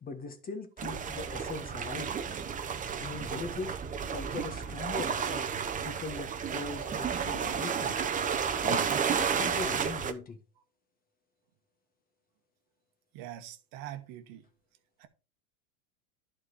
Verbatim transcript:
but they still keep the essence alive. In delivery, there is more people that feel beauty. Yes, that beauty.